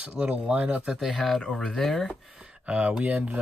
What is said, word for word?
little lineup that they had over there. Uh, we ended